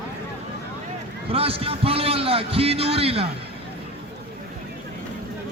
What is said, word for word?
Kraşken Palvan'la, Kinuri'yle.